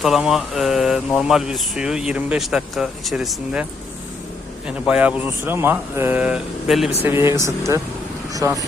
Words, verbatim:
Ortalama e, normal bir suyu yirmi beş dakika içerisinde, yani bayağı uzun süre ama e, belli bir seviyeye ısıttı. Şu an